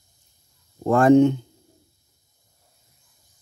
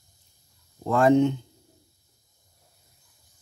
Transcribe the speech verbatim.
one